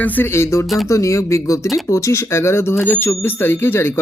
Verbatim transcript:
ভ্যাকেন্সির এই দুর্দান্ত নিয়োগ বিজ্ঞপ্তিটি পঁচিশ এগারো দু হাজার চব্বিশ তারিখে জারি